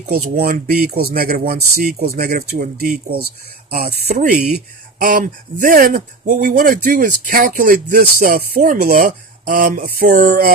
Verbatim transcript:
equals one, B equals negative one, C equals negative two, and D equals uh, three, um, then what we want to do is calculate this uh, formula um, for uh,